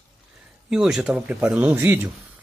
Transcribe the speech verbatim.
E hoje eu estava preparando um vídeo